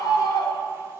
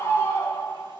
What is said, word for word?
(no speech)